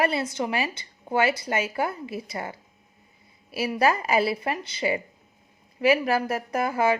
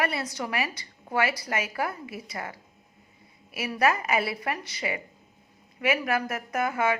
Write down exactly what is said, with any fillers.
instrument quite like a guitar. In the elephant shed. When Brahmadatta heard